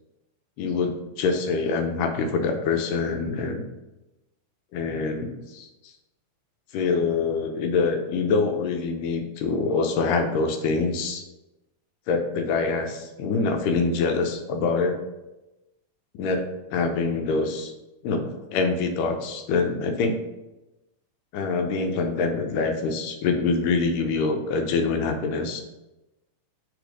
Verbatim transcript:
you would just say, I'm happy for that person, and and feel that you don't really need to also have those things that the guy has. You're not feeling jealous about it, not having those, you know, envy thoughts. Then I think uh, being content with life is will, will really give you a genuine happiness.